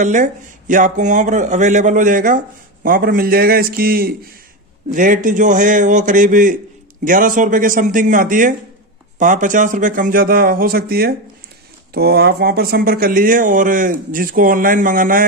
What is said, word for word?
कर ले, ये आपको वहां पर अवेलेबल हो जाएगा, वहां पर मिल जाएगा। इसकी रेट जो है वो करीब ग्यारह सौ रुपए के समथिंग में आती है, पाँच पचास रुपए कम ज्यादा हो सकती है। तो आप वहां पर संपर्क कर लीजिए और जिसको ऑनलाइन मंगाना है